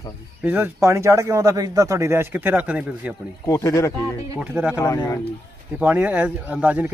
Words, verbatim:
ਵੀ ਜਦੋਂ ਪਾਣੀ ਚੜ ਕੇ ਆਉਂਦਾ ਫਿਰ ਜਿੱਦਾਂ ਤੁਹਾਡੀ ਰੈਸ਼ ਕਿੱਥੇ ਰੱਖਦੇ ਫਿਰ ਤੁਸੀਂ ਆਪਣੀ? ਕੋਠੇ ਤੇ ਰੱਖੀ, ਕੋਠੇ ਤੇ ਰੱਖ ਲੈਂਦੇ ਆ। ਤੇ ਪਾਣੀ ਅੰਦਾਜ਼ਨ